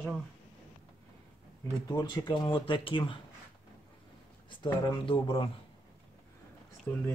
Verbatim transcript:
литольчиком вот таким старым добрым сто лет.